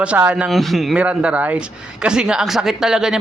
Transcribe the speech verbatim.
Basahan ng Miranda rights kasi nga ang sakit talaga niya